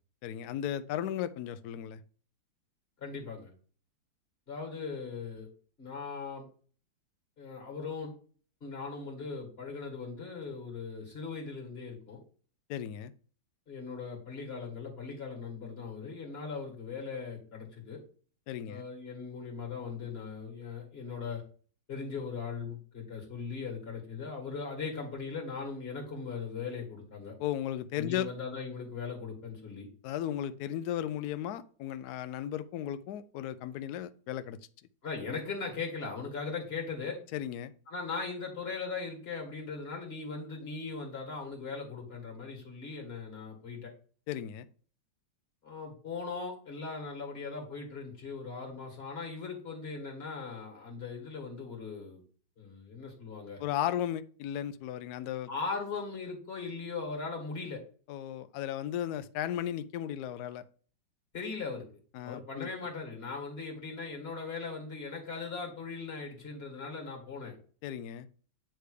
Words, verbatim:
சரிங்க. அந்த தருணங்கள கொஞ்சம் சொல்லுங்களேன். கண்டிப்பாங்க. அதாவது நான் அ அவரும் நானும் வந்து பழகுனது வந்து ஒரு சிறு வயதிலிருந்தே இருக்கும். சரிங்க. என்னோட பள்ளி காலங்கள்ல பள்ளிக்கால நண்பர் தான் அவரு. என்னால அவருக்கு வேலை கிடைச்சது. அ சரிங்க. என் மூலியமா தான் வந்து நான் எ என்னோட தெரிஞ்ச ஒரு ஆள் கிட்ட சொல்லி அது கிடைச்சது. அவரு அதே கம்பெனியில நானும் எனக்கும் அது வேலை குடுத்தாங்க. ஓ! உங்களுக்கு தெரிஞ்ச நீ வந்தா தான் இவனுக்கு வேலை குடுப்பேன்னு சொல்லி. அதாவது உங்களுக்கு தெரிந்தவர் மூலியமா உங்க ந நண்பருக்கும், உங்களுக்கும் ஒரு கம்பெனில வேலை கிடைச்சுச்சு. ஆனா எனக்குன்னு நான் கேட்கல. அவனுக்காக தான் கேட்டது. சரிங்க. ஆனா நான் இந்த துறையில தான் இருக்கேன் அப்படின்றதுனால, நீ வந்து நீயும் வந்தா தான் அவனுக்கு வேலை குடுப்பேன்ற மாரி சொல்லி என்ன நான் போயிட்டேன். சரிங்க. ஆ போனோம். எல்லாம் நல்லபடியா தான் போயிட்டுருந்துச்சு. ஒரு ஆறு மாசம். ஆனா இவருக்கு வந்து என்னன்னா, அந்த இதுல வந்து ஒரு அ என்ன சொல்லுவாங்க? ஒரு ஆர்வம் இல்லன்னு சொல்ல வர்றீங்களா? அந்த ஆர்வம் இருக்கோ இல்லையோ அவரால முடியல. ஓ! அதுல வந்து அந்த ஸ்டாண்ட் பண்ணி நிக்க முடியல அவரால. தெரியல அவருக்கு. ஆ அவர் பண்ணவே புரியுது. மாட்டாரு. நான் வந்து எப்படின்னா, என்னோட வேலை வந்து எனக்கு அதுதான் தொழில்னு ஆயிடுச்சுன்றதுனால நான் போனேன். சரிங்க.